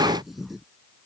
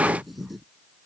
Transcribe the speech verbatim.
(no speech)